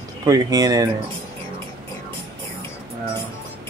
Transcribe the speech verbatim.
Put your hand in it. Wow.